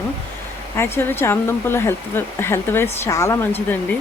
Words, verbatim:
Actually చామదుంపలు health health wise చాలా మంచిదండి.